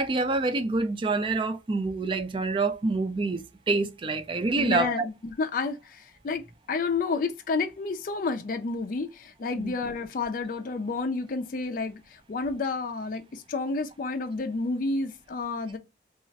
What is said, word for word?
You have a very good genre of mo- like genre of movies taste. Like I really love Yeah, that. I like I don't know. It's connect me so much that movie. Like their father daughter bond. You can say like one of the like strongest point of that movie is uh the